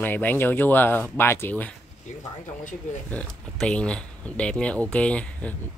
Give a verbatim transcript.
Này bán cho chú uh, ba triệu nè. Chuyển khoản trong cái ship nè. Mặt tiền nè, đẹp nha, ok nha.